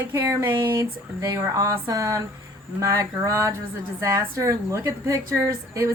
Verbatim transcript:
care maids. They were awesome. My garage was a disaster. Look at the pictures. It was